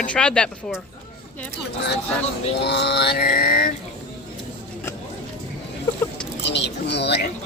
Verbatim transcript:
I've tried that before. Yeah, some water. You need some water.